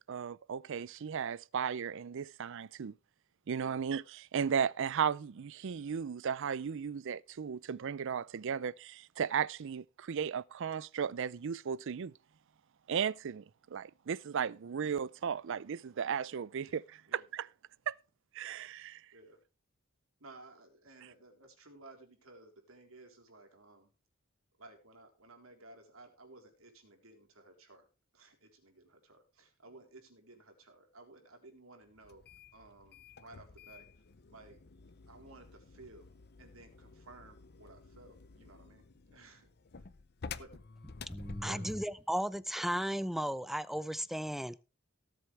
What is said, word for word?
of, okay, she has fire in this sign too. You know what I mean? And that, and how he he used, or how you use that tool to bring it all together to actually create a construct that's useful to you and to me. Like, this is like real talk. Like, this is the actual video. Yeah. No, and that's true logic, because the thing is, is like, um, like when I when I met Goddess, I, I wasn't itching to get into her chart, itching to get in her chart. I wasn't itching to get in her chart. I would I didn't want to know, um, right off the back. Like, I wanted to feel and then confirm what I felt. You know what I mean? But I do that all the time, Mo. I overstand.